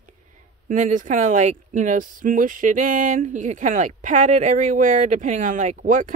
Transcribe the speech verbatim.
And then just kind of like, you know, smoosh it in. You can kind of like pat it everywhere depending on like what